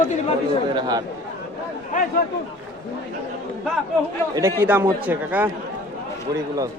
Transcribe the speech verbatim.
হাট। এটা কি দাম হচ্ছে কাকা বড়িগুলো?